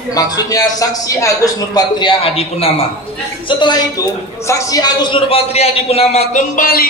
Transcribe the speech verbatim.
Maksudnya saksi Agus Nurpatria Adipurnama. Setelah itu, saksi Agus Nurpatria Adipurnama kembali